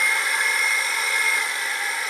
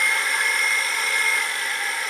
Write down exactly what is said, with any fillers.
(no speech)